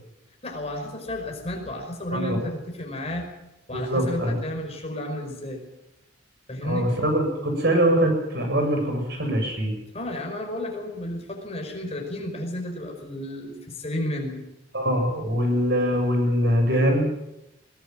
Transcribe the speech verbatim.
لأ، هو على حسب سعر الأسمنت وعلى حسب الراجل اللي أنت آه. هتتفق معاه، وعلى حسب بالضبط أنت أيوه. هتعمل الشغل عامل إزاي، آه، فاهمني؟ بس أنا كنت سائل أقول لك الحوار من خمستاشر لعشرين. آه، يعني أنا باقول لك أهو بتحط من عشرين لتلاتين بحيث إن أنت تبقى في ال في السليم منه. آه، وال والدهان؟